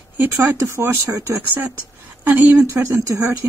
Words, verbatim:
He tried to force her to accept, and even threatened to hurt